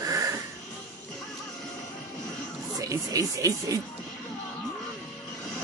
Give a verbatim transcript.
谁谁谁谁